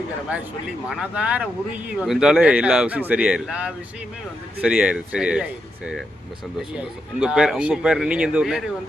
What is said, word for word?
மாதிரி சொல்லி மனதார உருகி வந்தாலே எல்லா விஷயம் சரியாயிரு எல்லா விஷயமே வந்து சரியாயிரு சரியாயிரு சரி ரொம்ப சந்தோஷம். உங்க பேர் உங்க பேர் நீங்க எந்த ஊர்ல?